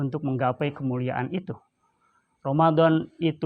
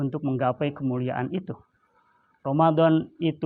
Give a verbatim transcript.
untuk menggapai kemuliaan itu. Ramadan itu